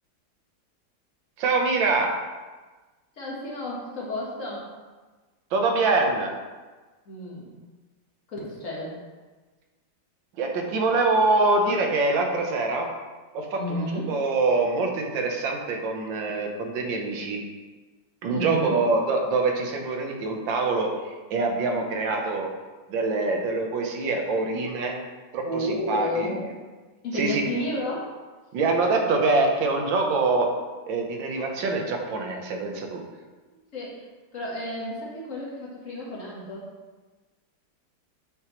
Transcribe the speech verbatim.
Ciao Mira, Ciao Simo, tutto a posto? ¿todo bien? Mm, cosa succede? Niente, ti volevo dire che l'altra sera ho fatto un Mhm, gioco molto interessante con, eh, con dei miei amici, un mhm. gioco do- dove ci siamo riuniti a un tavolo e abbiamo creato delle, delle poesie o rime troppo Oh, simpatiche. Sì, sì, impegnativo? mi hanno detto che, che è un gioco eh, di derivazione giapponese, pensa tu. Sì, però eh, mi sa che è quello che ho fatto prima con Ando.